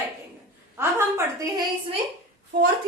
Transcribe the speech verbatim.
अब हम पढ़ते हैं इसमें फोर्थ